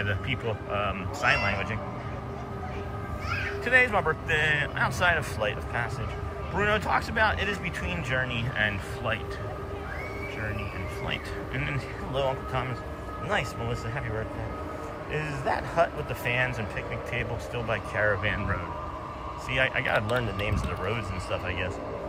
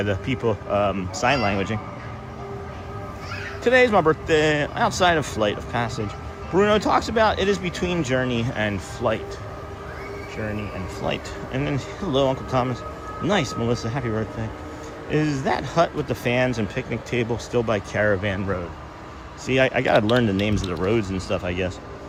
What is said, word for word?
the people um, sign languaging. Today is my birthday. Outside of Flight of Passage, Bruno talks about it is between journey and flight. Journey and flight. And then, hello, Uncle Thomas. Nice, Melissa. Happy birthday. Is that hut with the fans and picnic table still by Caravan Road? See, I, I gotta learn the names of the roads and stuff, I guess.